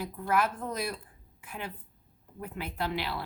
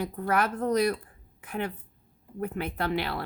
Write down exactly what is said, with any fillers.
I grab the loop kind of with my thumbnail